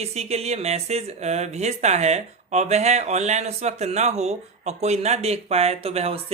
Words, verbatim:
किसी के लिए मैसेज भेजता है और वह ऑनलाइन उस वक्त ना हो और कोई ना देख पाए तो वह उससे